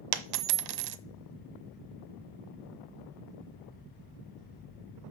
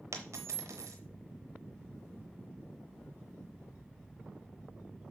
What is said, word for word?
(no speech)